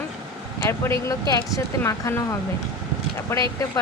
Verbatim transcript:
এরপর এগুলোকে একসাথে মাখানো হবে। তারপরে একটা